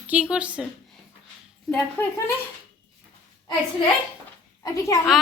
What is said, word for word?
কি করছে দেখো এখানে এই ছেলে এটি কি